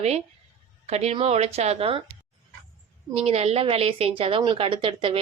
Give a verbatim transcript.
கடினமாக உழைச்சாதான் நீங்கள் நல்ல வேலையை செஞ்சாதான் உங்களுக்கு அடுத்தடுத்த